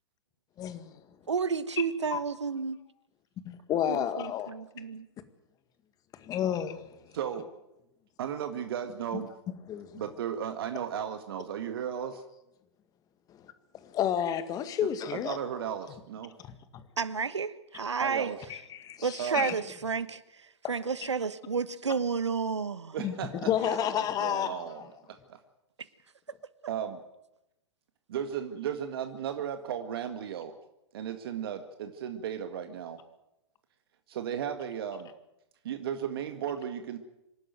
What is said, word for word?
Forty-two thousand. Forty-two Wow. thousand. Mm. So I don't know if you guys know, but there, uh, I know Alice knows. Are you here, Alice? Uh, I thought she was I here. thought I heard Alice. No. I'm right here. Hi. Hi, Alice. Let's uh, try this, Frank. Frank, let's try this. What's going on? um, there's a there's an, another app called Ramblio, and it's in the it's in beta right now. So they have a um, you, there's a main board where you can